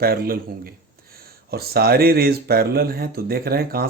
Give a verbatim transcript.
parallel होंगे और सारे रेज पैरेलल हैं, तो देख रहे हैं कहाँ